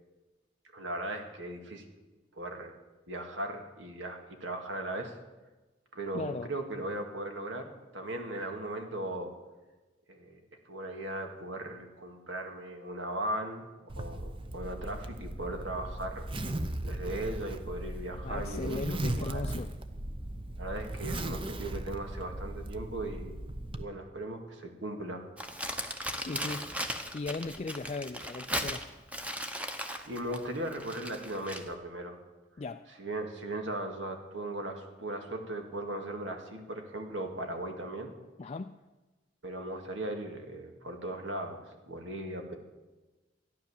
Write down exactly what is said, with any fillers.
La verdad es que es difícil poder viajar y, via- y trabajar a la vez, pero Claro, creo que lo voy a poder lograr. También en algún momento eh, estuvo la idea de poder comprarme una van o, o una Traffic y poder trabajar desde ella y poder ir ah, viajando mucho. excelente, qué hermoso. La verdad es que es un objetivo que tengo hace bastante tiempo y, y bueno, esperemos que se cumpla. Sí, sí. ¿Y a dónde quieres viajar a ver qué hora? Y me gustaría recorrer Latinoamérica primero. Ya, Si bien, si bien ya, ya tengo la, tuve la suerte de poder conocer Brasil, por ejemplo, o Paraguay también, ajá. pero me gustaría ir eh, por todos lados, Bolivia, Perú.